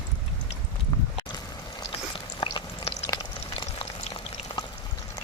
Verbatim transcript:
(no speech)